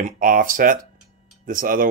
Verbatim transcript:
offset this other